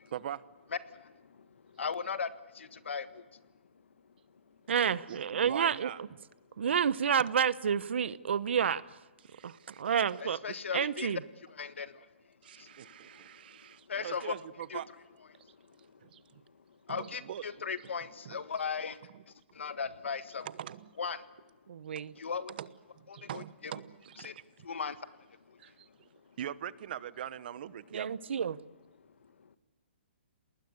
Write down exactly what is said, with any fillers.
Papa. I will not advise you to buy a boat. Eh, yeah. Then see advice is free. Obia. Especially entry. That you are in the First of all, I'll give you three points. I'll give you three points why it's not advisable. One, Wait. you are only going to be able to say two months after the boat. You are breaking up, baby, and I'm not breaking up.